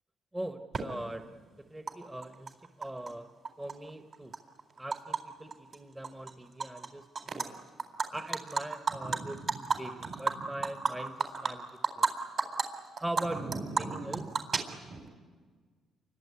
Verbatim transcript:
Oh, uh, definitely uh, instinct uh, for me too. I've seen people eating them on T V and just living. I admire uh, the bravery, but my mind just can't keep going. How about you? Anything else?